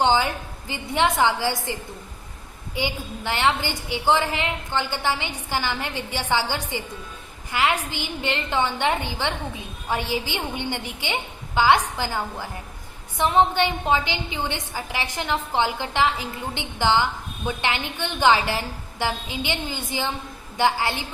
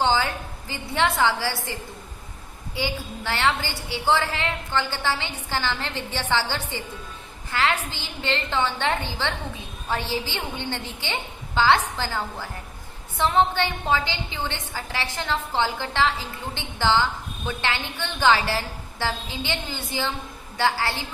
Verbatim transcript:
Called Vidyasagar सेतु। एक नया bridge एक और है कोलकाता में जिसका नाम है विद्यासागर सेतु। Has been built on the river Hooghly, और ये भी हुगली नदी के पास बना हुआ है। सम of the important tourist attraction of Kolkata including the botanical garden, the Indian museum, the